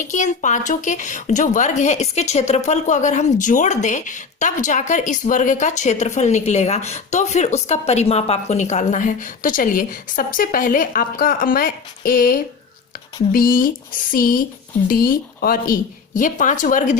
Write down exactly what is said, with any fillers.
कि इन पांचों के जो वर्ग है इसके क्षेत्रफल को अगर हम जोड़ दें तब जाकर इस वर्ग का क्षेत्रफल निकलेगा, तो फिर उसका परिमाप आपको निकालना है। तो चलिए सबसे पहले आपका मैं ए बी सी डी और ई ये पांच वर्ग